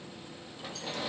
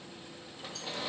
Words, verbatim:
(no speech)